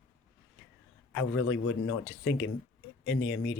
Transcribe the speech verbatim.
I really wouldn't know what to think in, in the immediate